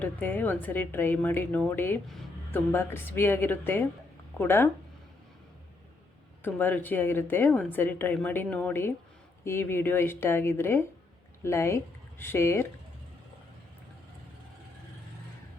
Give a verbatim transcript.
ಇರುತ್ತೆ. ಒಂದ್ಸರಿ ಟ್ರೈ ಮಾಡಿ ನೋಡಿ, ತುಂಬ ಕ್ರಿಸ್ಪಿಯಾಗಿರುತ್ತೆ ಕೂಡ ತುಂಬ ರುಚಿಯಾಗಿರುತ್ತೆ. ಒಂದ್ಸರಿ ಟ್ರೈ ಮಾಡಿ ನೋಡಿ. ಈ ವಿಡಿಯೋ ಇಷ್ಟ ಆಗಿದ್ರೆ ಲೈಕ್, ಶೇರ್